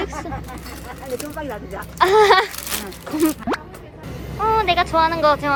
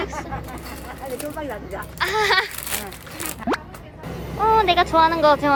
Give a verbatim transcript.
빨리 좀 빨리 놔두자. 어, 내가 좋아하는 거 지금